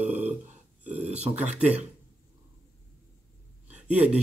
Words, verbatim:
euh, son caractère. Il y a des